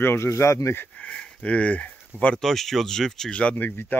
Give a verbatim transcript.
Mówią, że żadnych y, wartości odżywczych, żadnych witamin